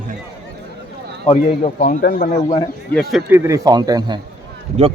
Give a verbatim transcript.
हैं। और ये जो फाउंटेन बने हुए हैं ये तिरेपन फाउंटेन हैं जो